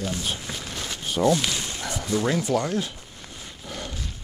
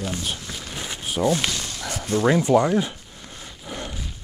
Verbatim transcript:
So the rain flies